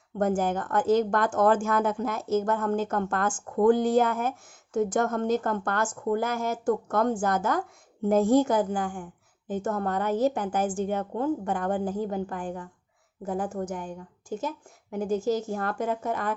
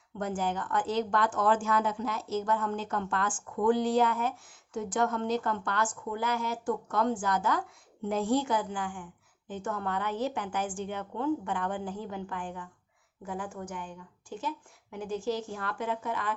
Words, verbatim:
बन जाएगा। और एक बात और ध्यान रखना है, एक बार हमने कंपास खोल लिया है तो जब हमने कंपास खोला है तो कम ज़्यादा नहीं करना है, नहीं तो हमारा ये पैंतालीस डिग्री का कोण बराबर नहीं बन पाएगा, गलत हो जाएगा। ठीक है, मैंने देखिए एक यहाँ पे रखकर आर्क